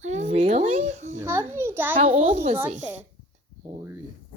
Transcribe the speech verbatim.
Really? Yeah. How did he die? How old was he? he?